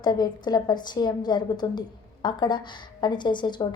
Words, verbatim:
కొత్త వ్యక్తుల పరిచయం జరుగుతుంది. అక్కడ పనిచేసే చోట